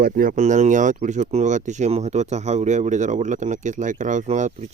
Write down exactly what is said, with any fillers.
बातमी आपण जाणून घ्यावं. व्हिडिओ शेवटून बघा. अतिशय महत्त्वाचा हा व्हिडिओ व्हिडिओ जर आवडला तर नक्कीच लाईक करा.